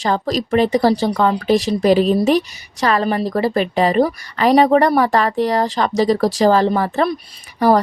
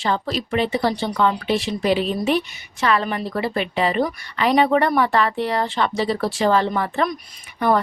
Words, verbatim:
Shop. ఇప్పుడైతే కొంచెం competition పెరిగింది, చాలామంది కూడా పెట్టారు. అయినా కూడా మా తాతయ్య షాప్ దగ్గరికి వచ్చే వాళ్ళు మాత్రం